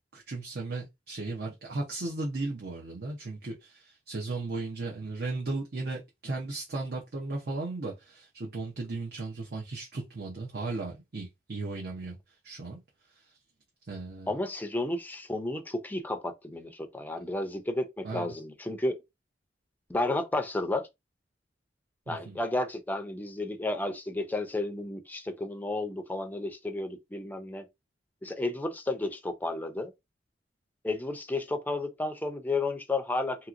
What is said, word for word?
küçümseme şeyi var. Haksız da değil bu arada. Çünkü sezon boyunca hani Randall yine kendi standartlarına falan da şu Donte DiVincenzo falan hiç tutmadı. Hala iyi, iyi oynamıyor şu an. Ee, Ama sezonun sonunu çok iyi kapattı Minnesota. Yani biraz dikkat etmek evet. lazımdı. Çünkü berbat başladılar. Yani Hı-hı. ya gerçekten hani biz dedik ya işte geçen senenin müthiş takımı ne oldu falan eleştiriyorduk bilmem ne. Mesela Edwards da geç toparladı. Edwards geç toparladıktan sonra diğer oyuncular hala kötü